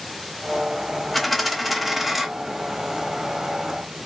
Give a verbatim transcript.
(no speech)